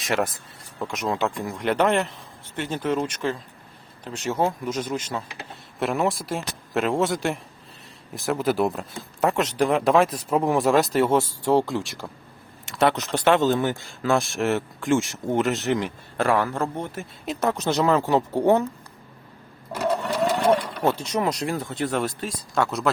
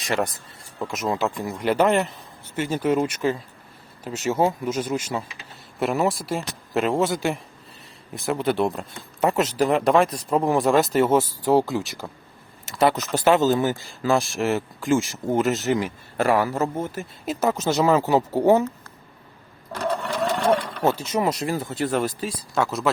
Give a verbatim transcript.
Ще раз покажу вам, так він виглядає з піднятою ручкою. Тобто його дуже зручно переносити, перевозити і все буде добре. Також давайте спробуємо завести його з цього ключика. Також поставили ми наш ключ у режимі Run роботи і також нажимаємо кнопку On. От, і чуємо, що він захотів завестись. Також